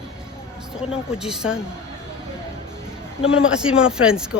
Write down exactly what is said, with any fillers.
Gusto ko ng Kujisan. Naman naman kasi mga friends ko,